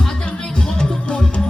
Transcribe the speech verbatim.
เขาจะให้ครบทุกคน